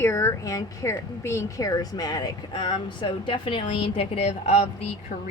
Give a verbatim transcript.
and char being charismatic. Um, so definitely indicative of the career